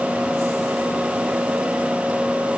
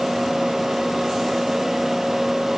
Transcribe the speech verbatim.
(no speech)